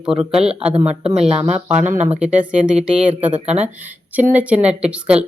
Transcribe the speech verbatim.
பொருட்கள், அது மட்டும் இல்லாமல் பணம் நம்மக்கிட்ட சேர்ந்துக்கிட்டே இருக்கிறதுக்கான சின்ன சின்ன டிப்ஸ்கள்